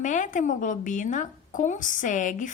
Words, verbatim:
meta hemoglobina consegue